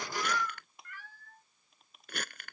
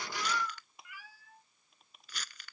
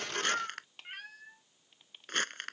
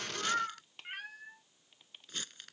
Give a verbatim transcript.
(no speech)